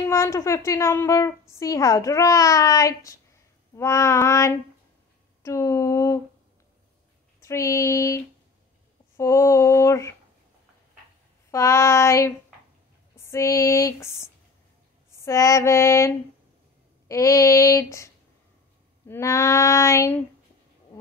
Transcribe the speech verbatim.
one to fifty number. See how to write. one, two, three, four, five, six, seven, eight, nine,